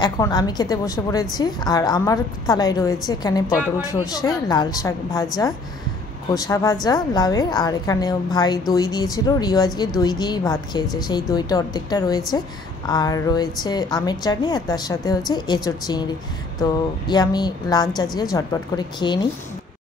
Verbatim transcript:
এখন আমি খেতে বসে পড়েছি। আর আমার থালায় রয়েছে এখানে পটল সর্ষে, লাল শাক ভাজা, খোসা ভাজা লাউয়ের, আর এখানে ভাই দই দিয়েছিল। রিও আজকে দই দিয়েই ভাত খেয়েছে, সেই দইটা অর্ধেকটা রয়েছে। আর রয়েছে আমের চাটনি, আর তার সাথে হচ্ছে এঁচোড় চিংড়ি। তো ইয়ামি লাঞ্চ আজকে ঝটপট করে খেয়ে নিই।